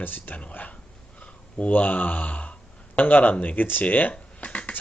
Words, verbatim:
할 수 있다는 거야. 우와, 안 갈았네, 그치?